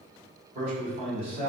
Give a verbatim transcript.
First, we find the